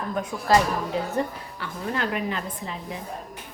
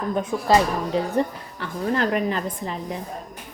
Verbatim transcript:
በሹካ ነው እንደዚህ አሁን አብረን እናበስላለን